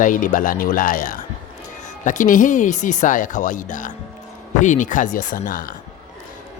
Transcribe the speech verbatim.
zaidi barani Ulaya. Lakini hii si saa ya kawaida. Hii ni kazi ya sanaa.